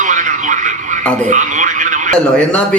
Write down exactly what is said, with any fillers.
അതെ അല്ലോ. എന്നാ